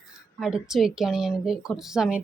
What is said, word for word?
അടച്ചു വയ്ക്കുകയാണ് ഞാനിത് കുറച്ച് സമയത്ത്